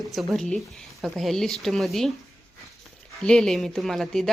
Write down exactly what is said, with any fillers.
भरली. बघा ह्या लिस्टमध्ये लिहिलंय मी तुम्हाला ती